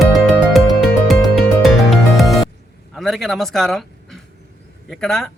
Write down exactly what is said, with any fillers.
అందరికీ నమస్కారం. ఇక్కడ